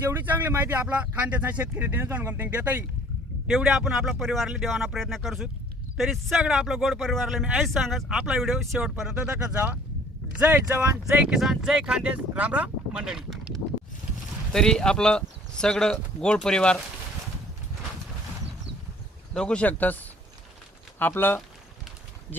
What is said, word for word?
तेवढी चांगली माहिती आपला खानदेशा शेतकरी दिनचरण कंपनी देता येईल तेवढे आपण आपला परिवाराला देवाना प्रयत्न करसू. तरी सगळं आपलं गोड परिवाराला मी ऐस सांगस आपला व्हिडिओ शेवटपर्यंत दाखवत जावा. जय जवान, जय किसान, जय खानदेश. राम राम मंडळी. तरी आपलं सगळं गोड परिवार बघू शकतस. आपलं